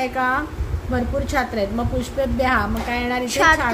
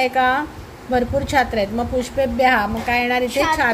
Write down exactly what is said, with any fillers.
का भरपूर छात्र आहेत, मग पुष्पेभ्य हा, मग काय येणार इथे?